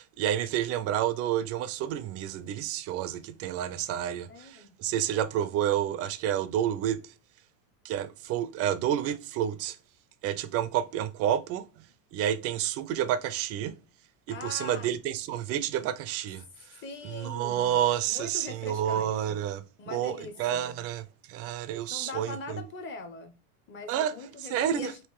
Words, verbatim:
E aí me fez lembrar o do- de uma sobremesa deliciosa que tem lá nessa área. Hum. Não sei se você já provou, é o- acho que é o Dole Whip, que é, float, é Dole Whip Float. É tipo, é um copo, é um copo, e aí tem suco de abacaxi, e por cima Ah, dele tem sorvete de abacaxi. sim! Nossa Muito refrescante. senhora! Uma Bom, delícia. cara, cara, eu Não dava sonho nada com. por ela, mas é Ah, muito. re- E sério? é